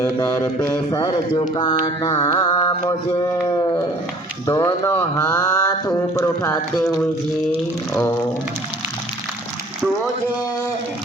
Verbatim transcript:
दर पे सर झुकाना मुझे, दोनों हाथ ऊपर उठाते हुए जी ओ तुझे